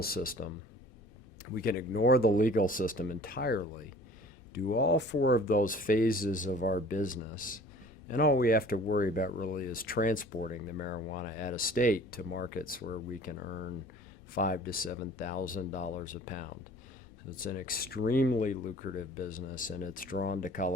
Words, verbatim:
system. We can ignore the legal system entirely, do all four of those phases of our business, and all we have to worry about really is transporting the marijuana out of state to markets where we can earn five to seven thousand dollars a pound. So it's an extremely lucrative business, and it's drawn to Colorado.